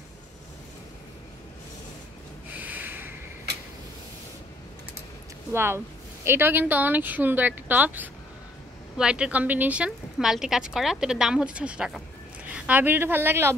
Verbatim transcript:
Wow, এটাও কিন্তু অনেক সুন্দর একটা টপস, হোয়াইটের কম্বিনেশন, মাল্টি কাজ করা। তো এটার দাম হচ্ছে ছশো টাকা। আর ভিডিওটা ভালো লাগলে